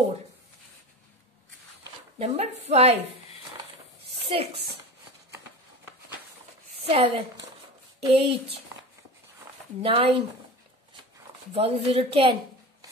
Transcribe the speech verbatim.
four. Number five, six, seven, eight, nine, one, zero, ten.